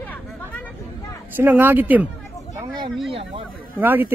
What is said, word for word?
Sino nga gitim? Nga gitim.